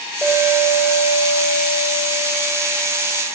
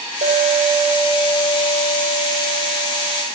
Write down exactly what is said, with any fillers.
(no speech)